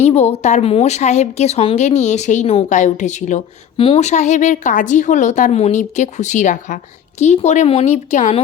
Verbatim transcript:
নিবো তার মো সাহেবকে সঙ্গে নিয়ে সেই নৌকায় উঠেছিল। মো সাহেবের কাজই হলো তার মনিবকে খুশি রাখা। কি করে মনিবকে আনন্দ